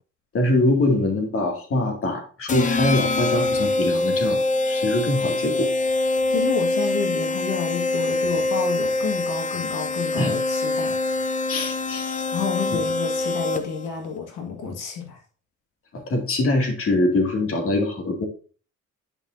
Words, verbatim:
但是如果你们能把话打说开了，大家互相体谅，那这样其实更好结果。其实我现在就觉得他越来越多的对我抱有更高、更高、更高的期待，然后我会觉得这个期待有点压得我喘不过气来。他他期待是指，比如说你找到一个好的工